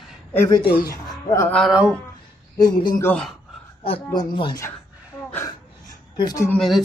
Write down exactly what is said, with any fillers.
everyday, araw-araw, linggo-linggo, at buwan-buwan. fifteen minutes